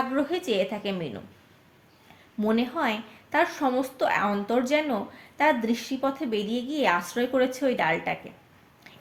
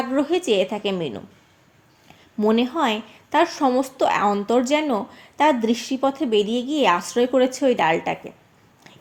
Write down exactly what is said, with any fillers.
আগ্রহে চেয়ে থাকে মিনু। মনে হয় তার সমস্ত অন্তর যেন তার দৃষ্টিপথে বেরিয়ে গিয়ে আশ্রয় করেছে ওই ডালটাকে।